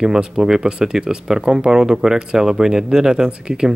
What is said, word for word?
gimas blogai pastatytas. Per kompą rodo korekciją labai nedidelę, ten sakykim